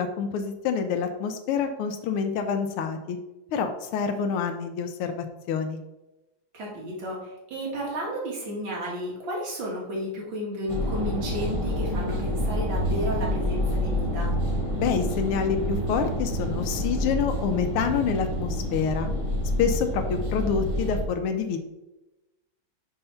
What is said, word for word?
la composizione dell'atmosfera con strumenti avanzati, però servono anni di osservazioni. Beh, i segnali più forti sono ossigeno o metano nell'atmosfera, spesso proprio prodotti da forme di vita